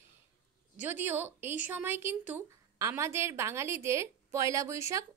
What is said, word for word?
যদিও এই সময় কিন্তু আমাদের বাঙালিদের পয়লা বৈশাখ